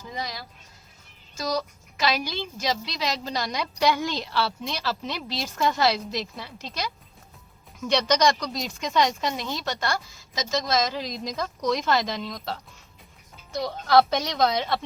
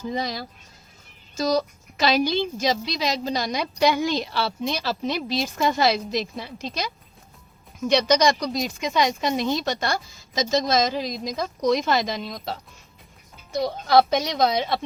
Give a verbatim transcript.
मज़ा आया। तो काइंडली जब भी बैग बनाना है पहले आपने अपने बीड्स का साइज़ देखना है, ठीक है। जब तक आपको बीड्स के साइज़ का नहीं पता तब तक वायर खरीदने का कोई फ़ायदा नहीं होता। तो आप पहले वायर अपने